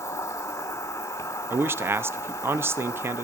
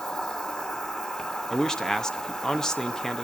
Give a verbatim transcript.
I wish to ask if you honestly and candidly